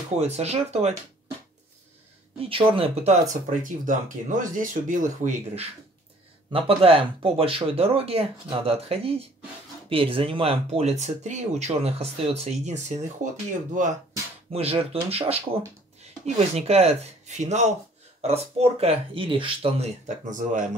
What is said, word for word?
приходится жертвовать. И черные пытаются пройти в дамки. Но здесь убил их выигрыш. Нападаем по большой дороге. Надо отходить. Теперь занимаем поле цэ три. У черных остается единственный ход е эф два. Мы жертвуем шашку. И возникает финал, распорка или штаны, так называемые.